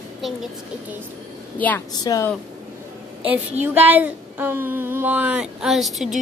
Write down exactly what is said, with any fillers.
think it's eight days. Yeah, so if you guys um want us to do